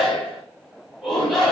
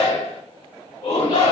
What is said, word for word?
(no speech)